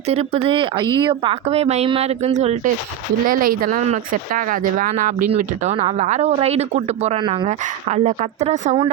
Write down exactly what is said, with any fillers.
திருப்புது. ஐயோ பார்க்கவே பயமாக இருக்குதுன்னு சொல்லிட்டு இல்லை இல்லை இதெல்லாம் நம்மளுக்கு செட் ஆகாது வேணாம் அப்படின்னு விட்டுட்டோம். நான் வேறு ஒரு ரைடு கூப்பிட்டு போகிறேன். நாங்கள் அதில் கத்துற சவுண்டை